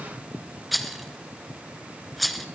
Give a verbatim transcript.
(no speech)